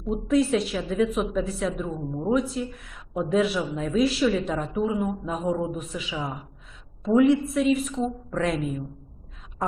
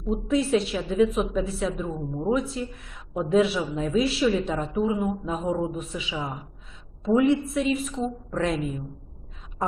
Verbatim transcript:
У тисяча дев'ятсот п'ятдесят другому році одержав найвищу літературну нагороду США – Пулітцерівську премію.